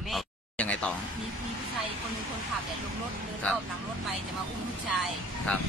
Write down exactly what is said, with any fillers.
ยังไงต่อมีมีผู้ชายคนหนึ่งคนขับแต่ลงรถเดินรอบหลังรถไปจะมาอุ้มลูกชายครับ